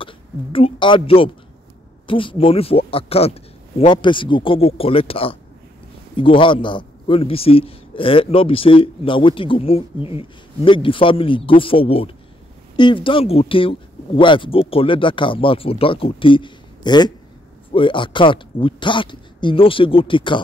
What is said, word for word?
do hard job, put money for account, one person go come go collect her. E go hard now. When be say, eh, not be say, now wetin go move, make the family go forward. If Dangote wife go collect that kind of amount for Dangote, eh, account without, he no say go take her.